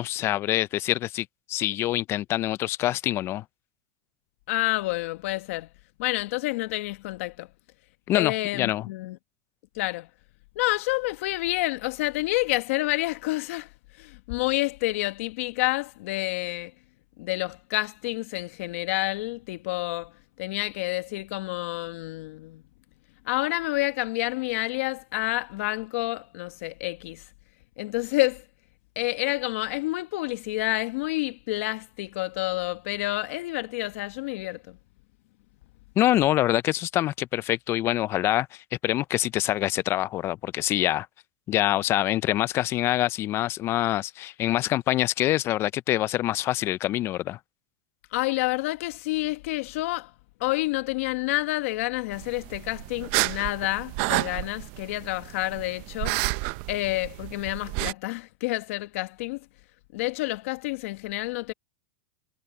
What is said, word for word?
No sabré decirte si siguió intentando en otros casting o no. Ah, bueno, puede ser. Bueno, entonces no tenías contacto. No, no, ya Em, no. claro. No, yo me fui bien. O sea, tenía que hacer varias cosas muy estereotípicas de, de los castings en general. Tipo, tenía que decir como... mm, ahora me voy a cambiar mi alias a Banco, no sé, X. Entonces, eh, era como, es muy publicidad, es muy plástico todo, pero es divertido, o sea, yo me divierto. No, no, la verdad que eso está más que perfecto y bueno, ojalá, esperemos que sí te salga ese trabajo, ¿verdad? Porque sí, ya, ya, o sea, entre más casting hagas y más, más, en más campañas quedes, la verdad que te va a ser más fácil el camino, ¿verdad? Ay, la verdad que sí, es que yo hoy no tenía nada de ganas de hacer este casting, nada de ganas. Quería trabajar, de hecho, eh, porque me da más plata que hacer castings. De hecho, los castings en general no